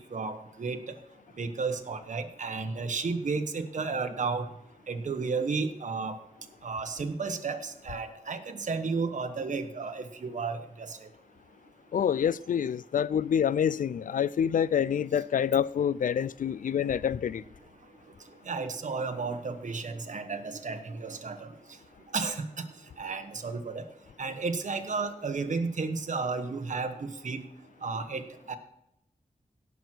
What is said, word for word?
from great bakers online, and uh, she breaks it uh, down into really uh, uh, simple steps. And I can send you uh, the link uh, if you are interested. Oh, yes, please. That would be amazing. I feel like I need that kind of uh, guidance to even attempt it. Yeah, it's all about the patience and understanding your starter. And sorry for that. And it's like a, a living things uh, you have to feed uh, it